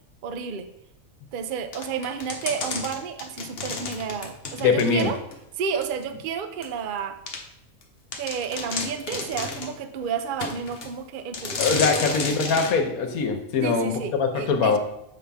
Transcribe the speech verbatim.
horrible. Entonces, o sea, imagínate a un Barney así súper mega... O sea, deprimido. Yo quiero, sí, o sea, yo quiero que la... que el ambiente sea como que tú veas a Barney, no como que el público. O sea, que al principio sea feliz, sigue, sino sí, sí, un poquito sí. más perturbado.